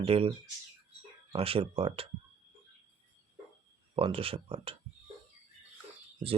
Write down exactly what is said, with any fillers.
del আশের পাঠ পঞ্চাশের পাঠ